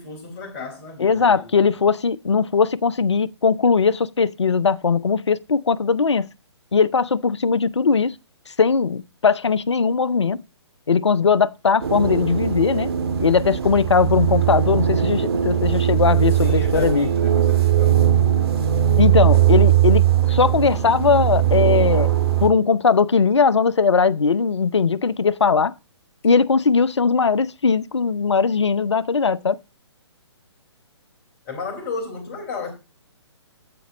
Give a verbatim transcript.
fosse um fracasso na vida. Exato, que ele fosse, não fosse conseguir concluir as suas pesquisas da forma como fez por conta da doença. E ele passou por cima de tudo isso, sem praticamente nenhum movimento. Ele conseguiu adaptar a forma dele de viver, né? Ele até se comunicava por um computador, não sei se você já chegou a ver sobre a história dele. Então, ele, ele só conversava é, por um computador que lia as ondas cerebrais dele e entendia o que ele queria falar. E ele conseguiu ser um dos maiores físicos, um dos maiores gênios da atualidade, sabe? É maravilhoso, muito legal, hein?